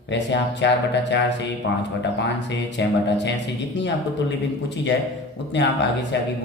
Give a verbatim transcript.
वैसे आप चार बटा चार से, पाँच बटा पाँच से, छः बटा छः से, जितनी आपको तुल्य भिन्न पूछी जाए उतने आप आगे से आगे